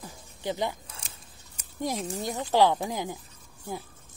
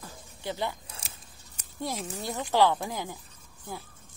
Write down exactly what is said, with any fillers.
เจ็บแล้วเนี่ยเห็นอย่างนี้เขากรอบแล้วเนี่ยเนี่ยเนี่ย